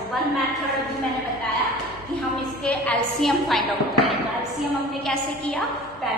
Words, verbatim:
One method अभी मैंने बताया कि हम इसके एलसीएम फाइंड आउट करें। तो एलसीएम हमने कैसे किया,